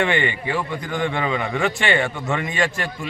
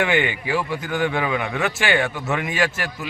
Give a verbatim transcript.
কেউ প্রতিরোধে বেরোবে না, বেরোচ্ছে এত ধরে নিয়ে যাচ্ছে তুলে